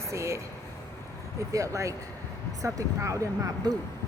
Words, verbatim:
said it felt like something crawled in my boot.